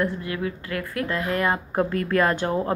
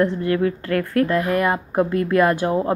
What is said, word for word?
दस बजे भी ट्रैफिक है, आप कभी भी आ जाओ।